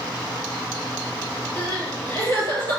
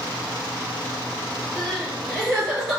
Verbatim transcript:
(no speech)